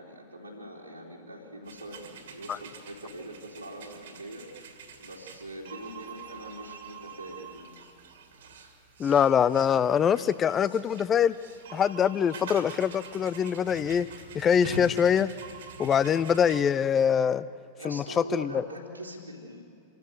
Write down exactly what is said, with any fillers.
لا لا انا انا نفس الكلام، انا كنت متفائل لحد قبل الفتره الاخيره بتاعت كولر دي اللي بدا ايه يخيش فيها شويه، وبعدين بدا ي... في الماتشات ال...